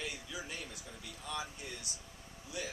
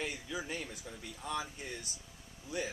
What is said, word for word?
your name is going to be on his list.